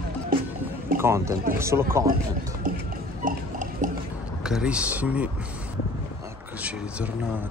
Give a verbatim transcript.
Content, solo content. Carissimi, eccoci ritornati.